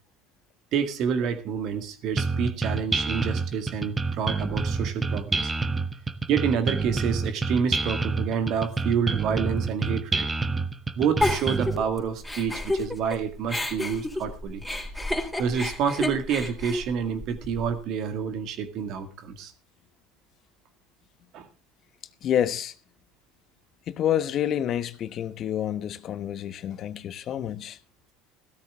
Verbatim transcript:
Take civil rights movements where speech challenged injustice and brought about social progress. Yet in other cases, extremist propaganda fueled violence and hatred. Both show the power of speech, which is why it must be used thoughtfully. Because responsibility, education, and empathy all play a role in shaping the outcomes. Yes, it was really nice speaking to you on this conversation. Thank you so much.